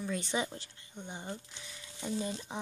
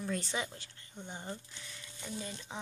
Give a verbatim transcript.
bracelet, which I love. And then, um,